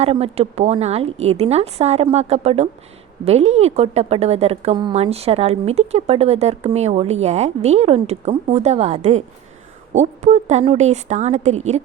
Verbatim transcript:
சாரமற்று போனால் எதினால் சாரமாக்கப்படும்? வெளியே கொட்டப்படுவதற்கும் மனுஷரால் மிதிக்கப்படுவதற்குமே ஒழிய வேறொன்றுக்கும் உதவாது. உப்பு தன்னுடைய ஸ்தானத்தில் இருக்க